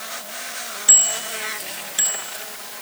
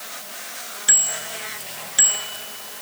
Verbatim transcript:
(no speech)